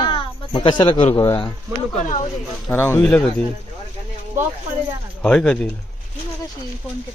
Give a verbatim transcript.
मग कशाला करू का राहून कधी होय कधी